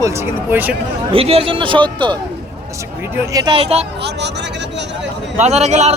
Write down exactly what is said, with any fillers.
বলছি কিন্তু পঁয়ষট্টি ভিডিওর জন্য সত্তর ভিডিও এটা এটা বাজারে গেলে আর